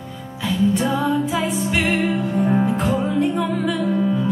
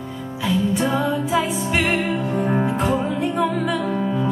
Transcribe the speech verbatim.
En dag deg spur med koldning om munn.